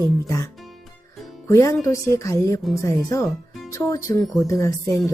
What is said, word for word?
입니다. 고향도시 관리공사에서 초, 중, 고등학생